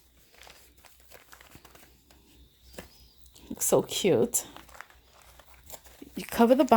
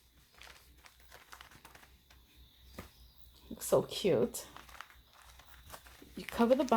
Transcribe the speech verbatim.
Looks so cute. You cover the